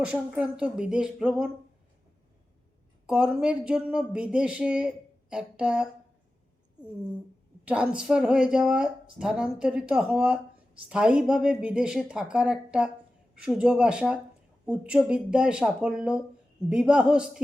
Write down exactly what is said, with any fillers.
সংক্রান্ত বিদেশ ভ্রমণ, কর্মের জন্য বিদেশে একটা ট্রান্সফার হয়ে যাওয়া, স্থানান্তরিত হওয়া, স্থায়ীভাবে বিদেশে থাকার একটা সুযোগ আসা, উচ্চ বিদ্যায় সাফল্য, বিবাহ